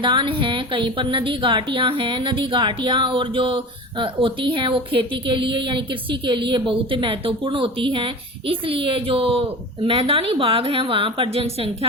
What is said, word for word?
मैदान हैं, कहीं पर नदी घाटियाँ हैं। नदी घाटियाँ और जो होती हैं वो खेती के लिए यानी कृषि के लिए बहुत महत्वपूर्ण होती हैं, इसलिए जो मैदानी भाग हैं वहाँ पर जनसंख्या